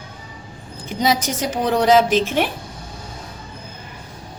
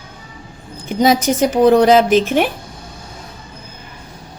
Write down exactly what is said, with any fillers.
कितना अच्छे से पोर हो रहा है, आप देख रहे हैं।